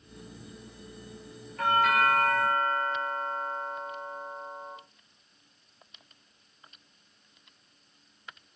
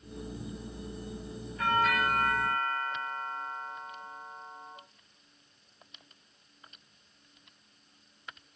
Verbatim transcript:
(no speech)